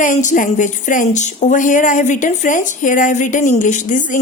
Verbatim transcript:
French language, French. Over here I have written French, here I have written English. This is